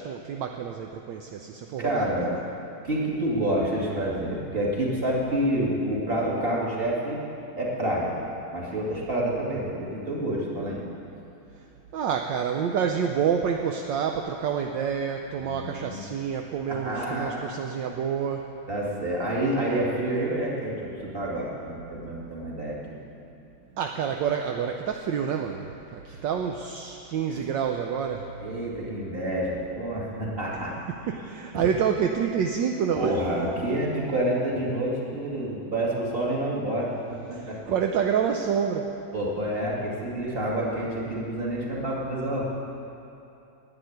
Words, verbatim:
tem bacanas aí pra conhecer, assim, se for? Cara, o que que tu gosta de fazer? Porque aqui tu sabe que o, prato, o carro-chefe é praia, mas tem outras paradas também, tem o teu gosto, fala aí. Ah, cara, um lugarzinho bom pra encostar, pra trocar uma ideia, tomar uma cachaçinha, comer, uns, ah, comer umas porçãozinhas boas. Tá certo. Aí, aí é frio, é que agora, pra ter uma ideia aqui. Ah, cara, agora, agora aqui tá frio, né, mano? Aqui tá uns quinze graus agora. Eita, que inveja, porra. Aí tá o quê? trinta e cinco, não? Porra, aqui é de quarenta de noite, parece que o sol nem vai embora. quarenta graus na sombra. Pô, é, porque se deixa água quente aqui, não precisa nem esquentar a coisa.